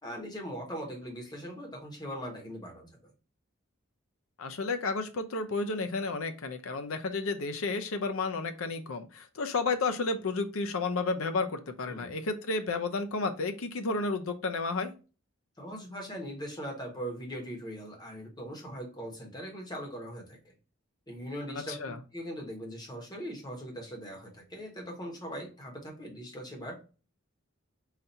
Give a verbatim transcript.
আ নিজের মতামত এগুলি বিশ্লেষণ করে তখন সীমার মানটা কিন্তু বাড়ানো যাবে। আসলে কাগজপত্রের প্রয়োজন এখানে অনেকখানি। কারণ দেখা যায় যে দেশে সেবার মান অনেকখানি কম। তো সবাই তো আসলে প্রযুক্তি সমানভাবে ব্যবহার করতে পারে না। হুম। এক্ষেত্রে ব্যবধান কমাতে কি, কি ধরনের উদ্যোগটা নেওয়া হয়? সহজ ভাষায় নির্দেশনা, তারপর ভিডিও টিউটোরিয়াল আর এরকম সহায়ক কল সেন্টার এগুলো চালু করা হয়ে থাকে। তো ইউনিয়ন ডিজিটাল আচ্ছা। প্রযুক্তিও কিন্তু দেখবেন যে সরাসরি সহযোগিতা আসলে দেওয়া হয়ে থাকে। এতে তখন সবাই ধাপে, ধাপে ডিজিটাল সেবার